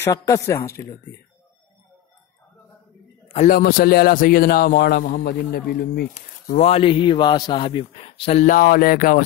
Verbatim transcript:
शक्कत से हासिल होती है। अल्लाहुम्मा सल्ली अला सय्यदना मौलाना मुहम्मदिन नबील उम्मी वालिही व साहबी सल्लल्लाहु अलैहि